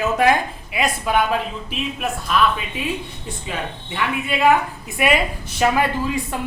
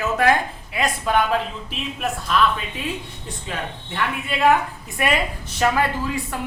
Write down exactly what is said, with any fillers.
होता है S बराबर U T plus half A T square. ध्यान दीजिएगा, इसे समय दूरी